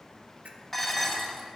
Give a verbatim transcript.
(no speech)